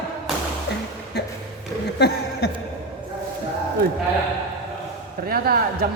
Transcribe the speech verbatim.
Ternyata jam